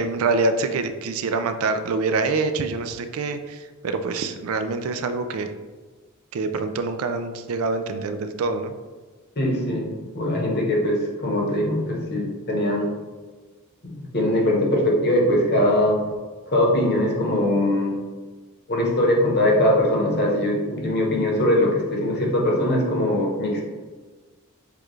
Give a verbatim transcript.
en realidad se que, quisiera matar, lo hubiera hecho y yo no sé qué, pero pues realmente es algo que, que de pronto nunca han llegado a entender del todo, ¿no? Sí, sí. O la gente que, pues, como te digo, pues sí tenían, tienen diferente perspectiva y pues cada, cada opinión es como un- una historia contada de cada persona. O sea, si yo, mi opinión sobre lo que está haciendo cierta persona es como mixta.